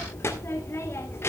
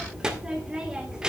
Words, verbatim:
So play X.